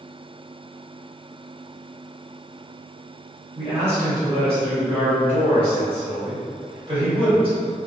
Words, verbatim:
"We asked him to let us through the garden door," said Zoe, "but he wouldn't.